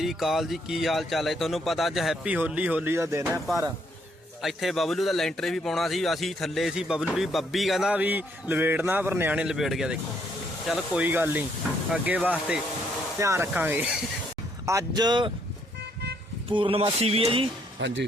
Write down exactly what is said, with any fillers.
ਜੀ ਕਾਲ ਜੀ ਕੀ ਹਾਲ ਚਾਲ ਹੈ। ਤੁਹਾਨੂੰ ਪਤਾ ਅੱਜ ਹੈਪੀ ਹੋਲੀ ਹੋਲੀ ਦਾ ਦਿਨ ਹੈ, ਪਰ ਇੱਥੇ ਬਬਲੂ ਦਾ ਲੈਂਟਰ ਵੀ ਪਾਉਣਾ ਸੀ, ਅਸੀਂ ਥੱਲੇ ਸੀ। ਬਬਲੂ ਵੀ ਬੱਬੀ ਕਹਿੰਦਾ ਵੀ ਲਵੇੜਨਾ, ਪਰ ਨਿਆਣੇ ਲਵੇੜ ਗਿਆ। ਦੇਖੋ ਚੱਲ ਕੋਈ ਗੱਲ ਨਹੀਂ, ਅੱਗੇ ਵਾਸਤੇ ਧਿਆਨ ਰੱਖਾਂਗੇ। ਅੱਜ ਪੂਰਨਮਾਸੀ ਵੀ ਹੈ ਜੀ। ਹਾਂਜੀ